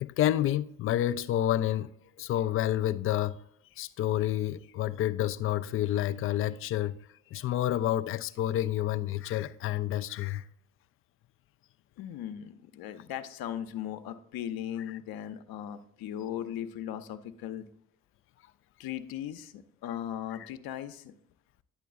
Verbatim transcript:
It can be, but it's woven in so well with the story, but it does not feel like a lecture. It's more about exploring human nature and destiny. Hmm, uh, that sounds more appealing than a purely philosophical treatise. Uh, treatise.